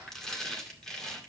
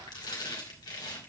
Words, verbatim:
(no speech)